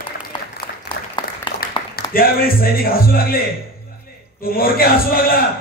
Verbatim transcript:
त्यावेळी सैनिक हसू लागले, तो मोरके हसू लागला.